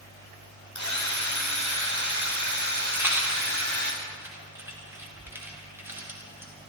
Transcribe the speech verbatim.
(no speech)